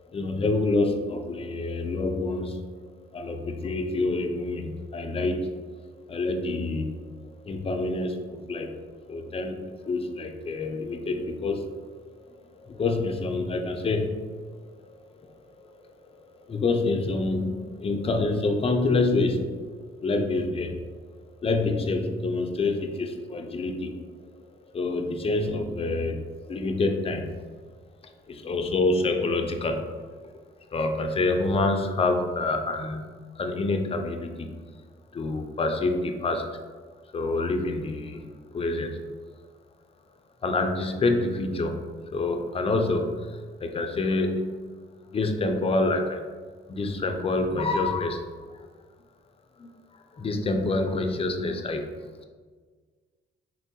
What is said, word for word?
You know, every loss of a loved ones, an opportunity or a moment highlight highlight the impermanence of life. So time feels like uh, limited because because in some I can say because in some in, cou- in some countless ways life is uh, life itself demonstrates its fragility. So the sense of uh, limited time is also psychological. So I can say humans have uh, an an innate ability to perceive the past, so live in the present and anticipate the future. So and also I can say this temporal like uh, this temporal consciousness, this temporal consciousness I